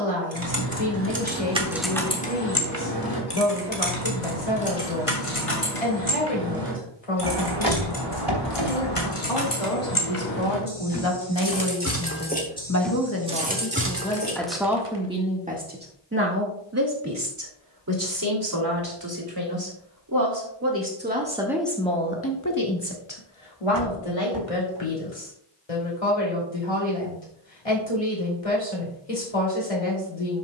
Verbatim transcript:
alliance being negotiated during three years, though interrupted by several wars, and have removed from the country. Authors of this war without neighboring by whose advantage England had so often been invested. Now, this beast, which seemed so large to Citrinus, was what is to us a very small and pretty insect, one of the late bird beetles. The recovery of the Holy Land, and to lead in person his forces against the